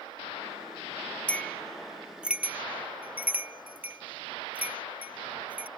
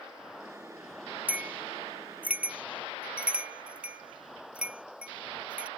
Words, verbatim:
(no speech)